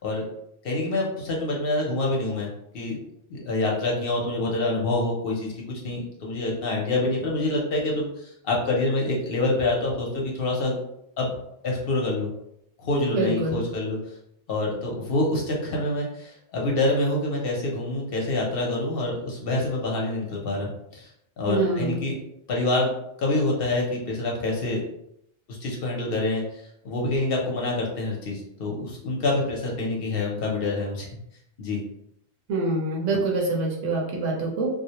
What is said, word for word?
और कहीं न कहीं मैं सच में बचपन में ज़्यादा घूमा भी नहीं हूँ मैं कि अ, यात्रा किया हूँ तो मुझे बहुत ज़्यादा अनुभव हो कोई चीज़ की, कुछ नहीं। तो मुझे इतना आइडिया भी नहीं है, पर मुझे लगता है कि जब आप करियर में एक लेवल पे आते हो, आप सोचते हो कि थोड़ा-सा अब एक्सप्लोर कर लूँ, खोज लो, नई बिल्कुल। खोज कर लूँ। और तो वो उस चक्कर में मैं अभी डर में हूँ कि मैं कैसे घूमूँ, कैसे यात्रा करूँ और उस भय से मैं बाहर नहीं निकल पा रहा। और कहीं न हुँ। कहीं परिवार का भी होता है कि प्रेशर आप कैसे उस चीज़ को हैंडल करें, वो भी कहीं न कहीं आपको मना करते हैं हर चीज़, तो उस उनका भी प्रेशर कहीं न कहीं है, उनका भी डर है मुझे। जी। हुँ, बिल्कुल मैं समझ रही हूँ आपकी बातों को।